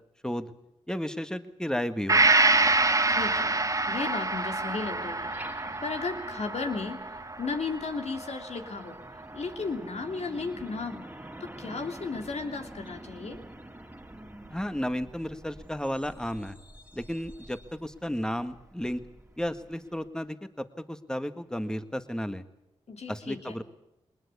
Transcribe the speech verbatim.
शोध या विशेषज्ञ की राय भी हो। ठीक है, ये बात मुझे सही लग रही है। पर अगर खबर में नवीनतम रिसर्च लिखा हो, लेकिन नाम या लिंक ना हो, तो क्या उसे नज़रअंदाज करना चाहिए? हाँ, नवीनतम रिसर्च का हवाला आम है, लेकिन जब तक उसका नाम, लिंक या असली स्रोत ना दिखे तब तक उस दावे को गंभीरता से ना लें। जी असली ठीक है। खबरों